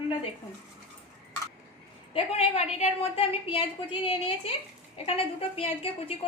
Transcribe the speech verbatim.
আমরা দেখুন দেখুন এই বাটিটার মধ্যে আমি পেঁয়াজ কুচি নিয়ে নিয়েছি। এখানে দুটো পেঁয়াজকে কুচি